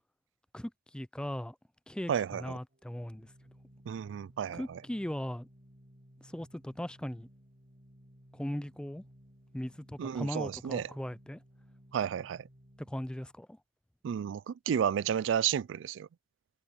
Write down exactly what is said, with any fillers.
クッキーかケーキかはいはいはい。なって思うんですけど、うんうん。はいはいクッはい。キーはそうすると確かに小麦粉、水とかうん、そう卵とかをですね。加えてっはいはいはい。て感じですか？うん、もうクッキーはめちゃめちゃシンプルですよ。